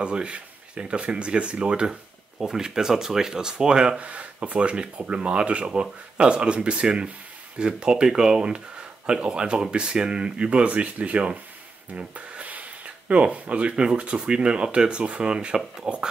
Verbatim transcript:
Also ich, ich denke, da finden sich jetzt die Leute hoffentlich besser zurecht als vorher. War vorher schon nicht problematisch, aber ja, ist alles ein bisschen, bisschen poppiger und halt auch einfach ein bisschen übersichtlicher. Ja, also ich bin wirklich zufrieden mit dem Update sofern. Ich habe auch